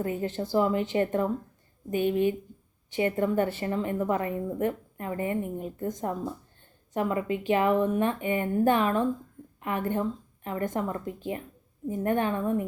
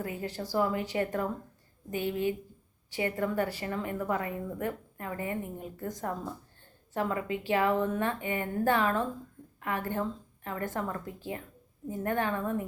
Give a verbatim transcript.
ശ്രീകൃഷ്ണസ്വാമി ക്ഷേത്രം, ദേവി ക്ഷേത്രം ദർശനം എന്ന് പറയുന്നത് അവിടെ നിങ്ങൾക്ക് സമ സമർപ്പിക്കാവുന്ന എന്താണോ ആഗ്രഹം അവിടെ സമർപ്പിക്കുക. ഇന്നതാണെന്ന്